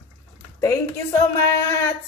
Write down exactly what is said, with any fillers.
Thank you so much.